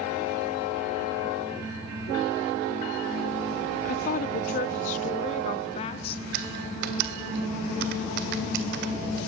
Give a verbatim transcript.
I thought it would tell the story about bats.